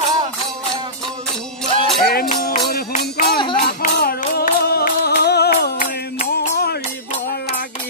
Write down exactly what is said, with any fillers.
এ মোৰ সোনকালে